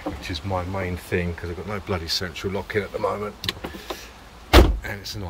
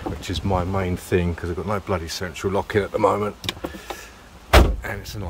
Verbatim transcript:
which is my main thing because I've got no bloody central locking at the moment, and it's a nice